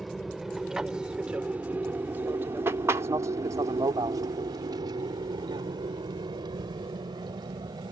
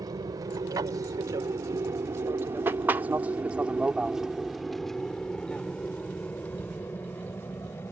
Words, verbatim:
It's not, it's not a mobile.